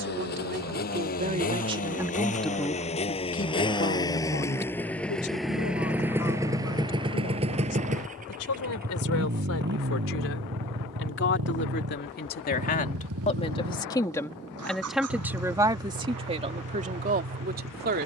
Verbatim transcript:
Keep very wretched and uncomfortable. Keep it The children of Israel fled before Judah, and God delivered them into their hand. Development of his kingdom, and attempted to revive the sea trade on the Persian Gulf, which had flourished